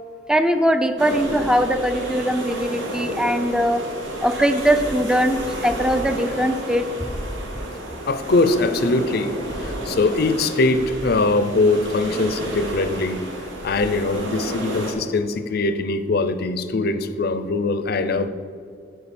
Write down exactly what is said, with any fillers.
Can we go deeper into how the curriculum rigidity and uh, affect the students across the different states? Of course, absolutely. So each state uh, both functions differently, and you know this inconsistency create inequality. Students from rural and urban